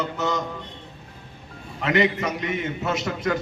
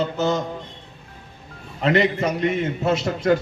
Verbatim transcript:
अनेक चांगली इन्फ्रास्ट्रक्चर